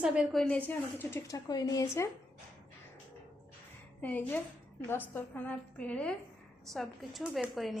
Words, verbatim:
সব বের করে নিয়েছে, অনেক কিছু ঠিকঠাক করে নিয়েছে। এই যে দস্তরখানা পেড়ে সব কিছু বের করে নিয়েছে।